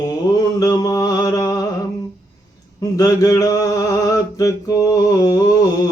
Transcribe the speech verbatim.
कोंड मारा दगडात को